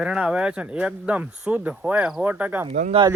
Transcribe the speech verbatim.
ઝરણા વહે છે ને એકદમ શુદ્ધ હોય સો ટકા ગંગા